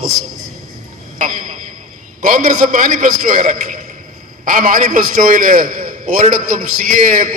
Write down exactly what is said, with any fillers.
Congress manifesto ഇറക്കി. ആ മാനിഫെസ്റ്റോയില് ഒരിടത്തും സി എ